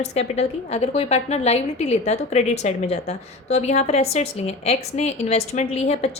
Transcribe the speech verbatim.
Capital की। अगर कोई पार्टनर लाइबिलिटी लेता है तो क्रेडिट साइड में जाता। तो अब यहाँ पर एसेट्स लिए, एक्स ने इन्वेस्टमेंट ली है पच्चीस